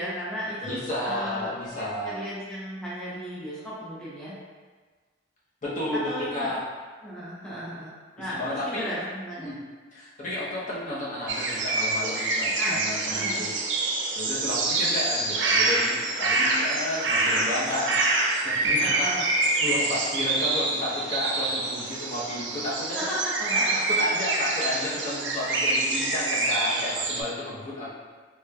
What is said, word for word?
Ya karena itu, Bisa eee, bisa. experience yang hanya di bioskop mungkin ya? Betul Atau betul, Kak. heeh heeh heeh. Nah, Bisa banget, terus tapi gimana gimana? mhm, tapi kayak waktu aku kan nonton Avengers ya Kak, malam-malam gitu kan Nah, sama mhm. temen-temenku. Ya udah tuh aku pikir kayak, "Aduh film paling ya cuma film doang kan." Eh ternyata wah pas filmnya aku langsung takut Kak, aku langsung kunci semua pintu, takutnya takut aja takut aja ketemu suatu yang diinginkan kan Kak, kayak pas balik ke kebun